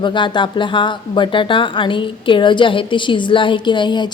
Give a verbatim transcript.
बघा आता आपला हा बटाटा आणि केळं जे आहे ते शिजलं आहे की नाही